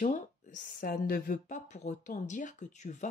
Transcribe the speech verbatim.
Ça ne veut pas pour autant dire que tu vas